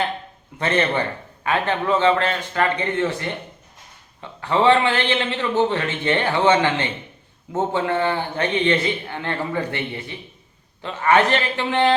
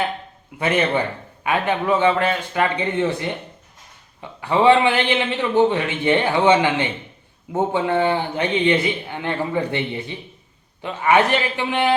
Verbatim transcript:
ફરી એકવાર આજના બ્લોગ આપણે સ્ટાર્ટ કરી દીધો છે. સવારમાં જાગીએ એટલે મિત્રો બપોર ચડી ગયા, સવારના નહીં બપોરના જાગી ગયા છીએ અને કમ્પ્લીટ થઈ ગયા છીએ. તો આજે કંઈક તમને